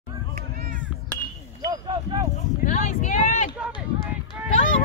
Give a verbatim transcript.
Nice, Garrett! Go!